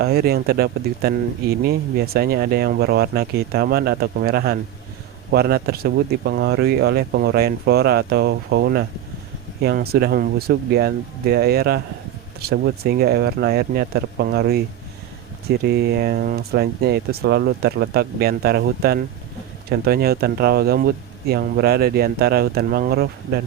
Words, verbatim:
Air yang terdapat di hutan ini biasanya ada yang berwarna kehitaman atau kemerahan. Warna tersebut dipengaruhi oleh penguraian flora atau fauna yang sudah membusuk di daerah tersebut sehingga warna airnya terpengaruhi. Ciri yang selanjutnya itu selalu terletak di antara hutan. Contohnya hutan rawa gambut yang berada di antara hutan mangrove dan